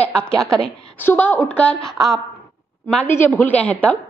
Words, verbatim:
आप क्या करें, सुबह उठकर आप मान लीजिए भूल गए हैं तब